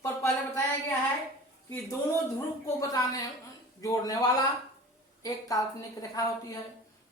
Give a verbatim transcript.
पर पहले बताया गया है कि दोनों ध्रुव को बताने जोड़ने वाला एक काल्पनिक रेखा होती है।